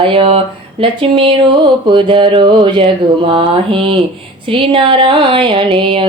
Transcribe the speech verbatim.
लक्ष्मी रूप धरो जग माहि श्री नारायण